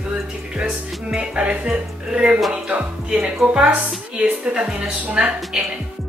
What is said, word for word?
de T V Dress me parece re bonito. Tiene copas y este también es una eme.